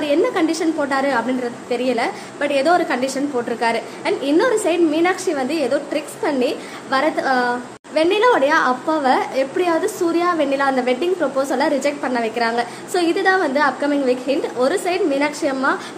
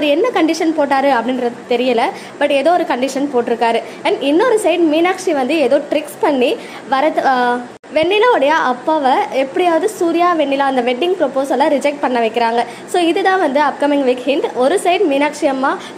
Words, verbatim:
என்ன கண்டிஷன் போட்டாரு அப்படின்றது தெரியல, பட் ஏதோ ஒரு கண்டிஷன் போட்டிருக்காரு. அண்ட் இன்னொரு சைடு மீனாட்சி வந்து ஏதோ ட்ரிக்ஸ் பண்ணி வரது வெண்ணிலாவுடைய அப்பாவை எப்படியாவது சூர்யா வெண்ணிலா அந்த வெட்டிங் ப்ரொபோசலை ரிஜெக்ட் பண்ண வைக்கிறாங்க. ஸோ இதுதான் வந்து அப்கமிங் வீக் ஹிண்ட். ஒரு சைடு மீனாட்சி அம்மா